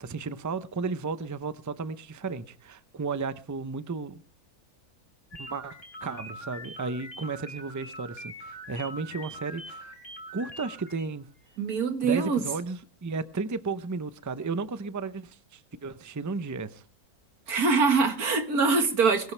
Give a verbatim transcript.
tá sentindo falta. Quando ele volta, ele já volta totalmente diferente. Com um olhar, tipo, muito macabro, sabe? Aí começa a desenvolver a história, assim. É realmente uma série curta, acho que tem Meu dez Deus! episódios e é trinta e poucos minutos cada. Eu não consegui parar de assistir, eu assisti num dia essa. Nossa, então acho que